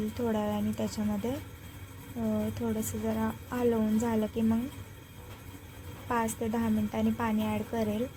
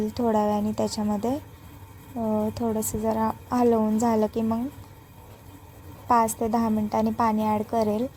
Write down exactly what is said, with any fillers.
थोड्या वेळाने त्याच्यामध्ये थोडंसं जरा हलवून झालं की मग पाच ते दहा मिनटांनी पाणी ॲड करेल.